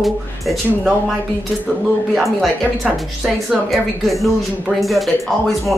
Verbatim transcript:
that you know might be just a little bit, I mean, like every time you say something, every good news you bring up, they always want